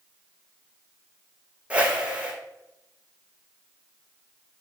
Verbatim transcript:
(no speech)